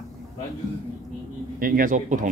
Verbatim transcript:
反正就是你你你你应该说不同。